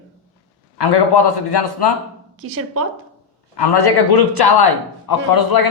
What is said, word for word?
আমার পথ আছে তুই জানিস না? কিসের পথ? আমরা যে একটা গ্রুপ চালাই, খরচ লাগে